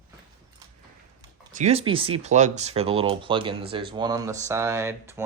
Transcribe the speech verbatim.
It's U S B C plugs for the little plugins. There's one on the side, one